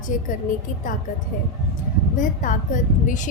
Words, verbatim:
करने की ताकत है। वह ताकत विशेष